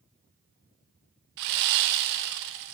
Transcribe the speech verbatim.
(no speech)